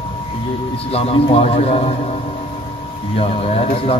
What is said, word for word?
ये इस्लामी मुआशरा या गैर इस्लामी